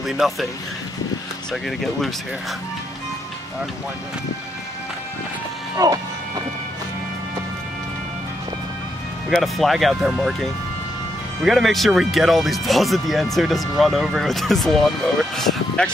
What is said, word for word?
Nothing, so I gotta get loose here. I can wind up. Oh! We got a flag out there marking. We gotta make sure we get all these balls at the end so he doesn't run over with his lawnmower.